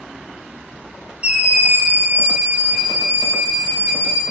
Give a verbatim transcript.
(no speech)